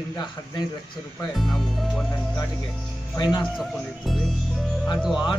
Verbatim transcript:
ಇಂದ ಹದಿನೈದು ಲಕ್ಷ ರೂಪಾಯಿ ನಾವು ಒಂದೊಂದು ಗಾಡಿಗೆ ಫೈನಾನ್ಸ್ ತಗೊಂಡಿರ್ತೀವಿ. ಅದು